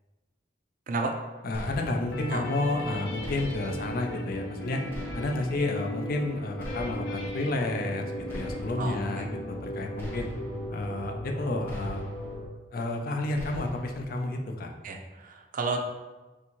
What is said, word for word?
Kenapa? Eee, ada nggak mungkin kamu, eee, mungkin ke sana gitu ya, maksudnya ada nggak sih, eee, mungkin, eee, Kakak melakukan freelance gitu ya sebelumnya Oke. gitu terkait mungkin, eee, itu loh, eee eee, keahlian kamu atau passion kamu itu, Kak? Oke. Kalau